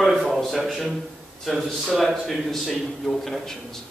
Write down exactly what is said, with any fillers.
Profile section in terms of select who can see your connections.